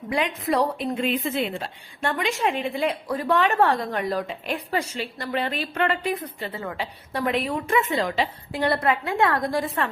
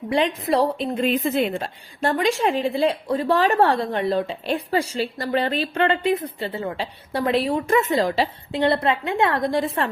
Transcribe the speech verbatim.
Blood flow increase ചെയ്യുന്നത്. നമ്മുടെ ശരീരത്തിലെ ഒരുപാട് ഭാഗങ്ങളിലോട്ട്, എസ്പെഷ്യലി നമ്മുടെ റീപ്രൊഡക്റ്റീവ് സിസ്റ്റത്തിലോട്ട്, നമ്മുടെ യൂട്രസിലോട്ട് നിങ്ങൾ പ്രഗ്നന്റ് ആകുന്ന ഒരു സമയം